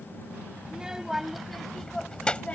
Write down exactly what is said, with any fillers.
No one will